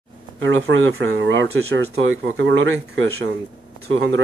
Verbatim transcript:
Hello friends and friends, we are to share TOEIC vocabulary question two hundred